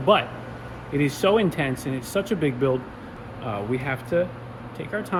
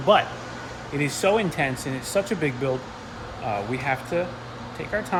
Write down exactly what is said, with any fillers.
But it is so intense and it's such a big build, uh, we have to take our time.